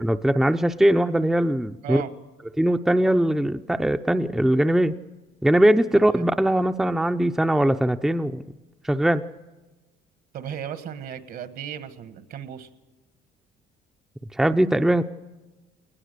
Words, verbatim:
انا قلت لك انا عندي شاشتين، واحده اللي هي ال اه. ثلاثين والتانيه ال- التانيه الجانبيه. الجانبيه دي استيراد تمام. بقى لها مثلا عندي سنه ولا سنتين وشغال. طب هي مثلا هي قد ايه مثلا كام بوصة؟ مش عارف دي تقريبا